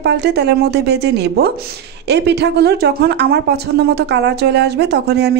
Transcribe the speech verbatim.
পাল্টে তেলের মধ্যে ভেজে নেব। এই পিঠাগুলোর যখন আমার পছন্দ মতো কালার চলে আসবে তখনই আমি